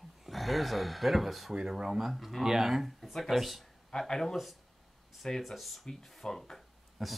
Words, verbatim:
There's a bit of a sweet aroma. Mm-hmm. Yeah, there. It's like There's, a. I'd almost say it's a sweet funk.